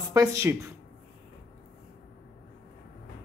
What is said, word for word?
spaceship.